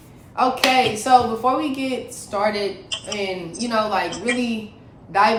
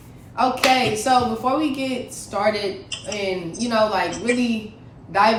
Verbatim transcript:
Okay, so before we get started and, you know, like really dive